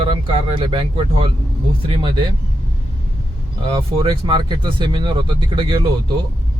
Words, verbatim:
कार्यालय banquet hall भोसरीमध्ये four x मार्केटचा seminar होता, तिकडे गेलो होतो.